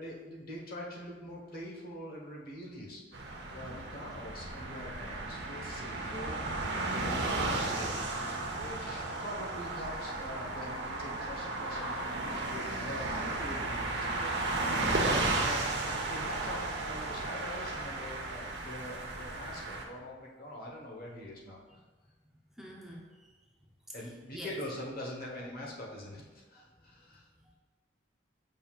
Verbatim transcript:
They, they try to look more playful and rebellious. While cows and rabbits feel simple, which probably helps uh, them retain trust and I don't know where he is now. Mm-hmm. And B K yes. doesn't, doesn't have any mascot, isn't it?